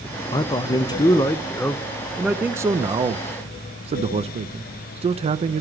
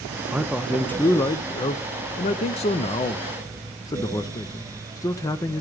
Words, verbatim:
I thought limits grew like, uh, and I think so now, said the horse person. Just happiness